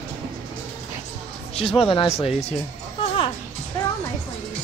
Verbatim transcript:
She's one of the nice ladies here. Haha, they're all nice ladies.